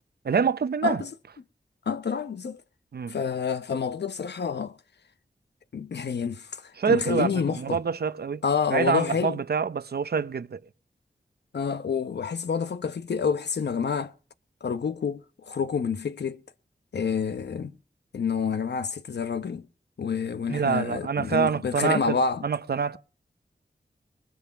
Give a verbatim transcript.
اللي هي المطلوب اه منها. بالظبط. اه تراعي بالظبط. ف... امم. فالموضوع ده بصراحة يعني شيق قوي على مخليني فكره، الموضوع ده محبط. شيق قوي اه بعيد عن موضوع الاحباط حلو. بتاعه، بس هو شيق جدا يعني. اه وبحس بقعد افكر فيه كتير قوي، بحس انه يا جماعه ارجوكوا اخرجوا من فكره آه انه يا جماعه الست زي الراجل و- وان لا احنا لا، انا فعلا بنتخانق مع اقتنعت، انا بعض. اقتنعت